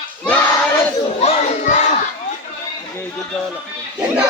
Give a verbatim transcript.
Ya Rasulullah.